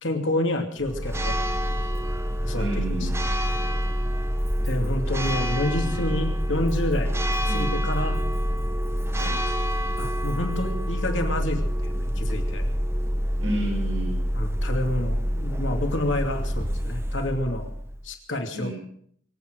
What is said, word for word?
健康には気をつけてそう言ってきました。で本当に如実によんじゅう代過ぎてからあもう本当にいい加減まずいぞっていうのに気づいて、うん、あの食べ物、まあ、僕の場合はそうですね、食べ物しっかりしよう、うん